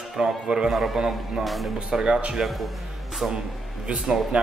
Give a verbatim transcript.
Прямо ако вървя на ръба на, на небостъргачи или ако съм виснал от някакъв